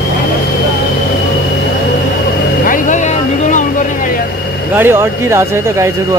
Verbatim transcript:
गाडी अड्किरहेको छ है त गाडी चाहिँ